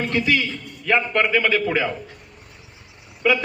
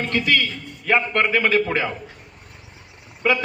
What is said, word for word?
किती या स्पर्धेमध्ये पुढे आहोत.